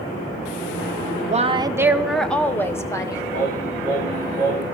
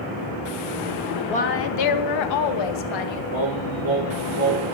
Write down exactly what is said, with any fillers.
Why, there were always fighting.